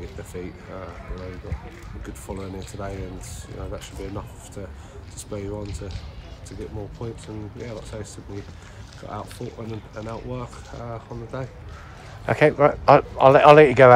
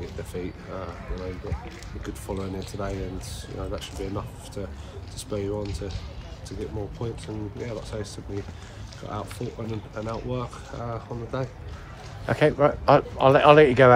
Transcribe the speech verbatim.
defeat. Uh, you know, you've got a good following here today, and you know that should be enough to, to spur you on to to get more points. And yeah, like I say, Sydney got out fought and, and outwork uh, on the day. Okay, right. I'll, I'll, let, I'll let you go.